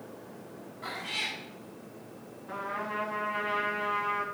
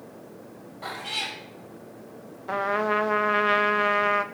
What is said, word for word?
(no speech)